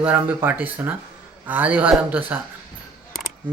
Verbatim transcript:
ఆదివారం పాటిస్తున్నా, ఆదివారంతో సహా